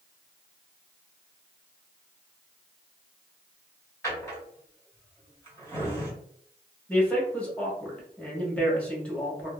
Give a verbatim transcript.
The effect was awkward and embarrassing to all parties.